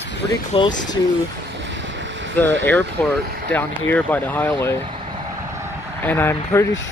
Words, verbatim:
Pretty close to the airport down here by the highway, and I'm pretty